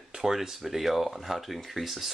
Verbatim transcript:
toward this video on how to increase the